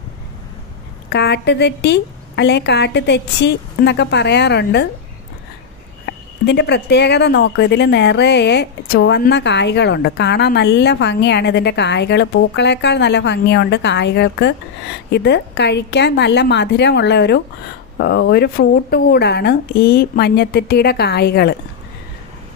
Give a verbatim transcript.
കാട്ടുതെറ്റി അല്ലെ കാട്ടുതെച്ചി എന്നൊക്കെ പറയാറുണ്ട്. ഇതിൻ്റെ പ്രത്യേകത നോക്ക്, ഇതിൽ നിറയെ ചുവന്ന കായ്കളുണ്ട്. കാണാൻ നല്ല ഭംഗിയാണ് ഇതിൻ്റെ കായ്കൾ, പൂക്കളേക്കാൾ നല്ല ഭംഗിയുണ്ട് കായ്കൾക്ക്. ഇത് കഴിക്കാൻ നല്ല മധുരമുള്ള ഒരു ഒരു ഫ്രൂട്ട് കൂടാണ് ഈ മഞ്ഞത്തെറ്റിയുടെ കായ്കൾ.